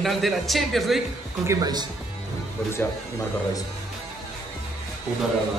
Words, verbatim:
Final della Champions League con chi vai? Borussia di Marco Reus.